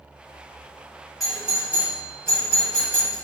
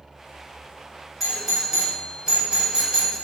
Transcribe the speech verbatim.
(no speech)